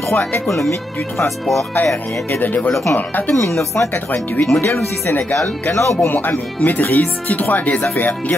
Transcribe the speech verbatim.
trois économique du transport aérien et de développement. En mille neuf cent quatre-vingt-huit modèle aussi Sénégal gannaaw bo mu amé maîtrise ci droit des affaires.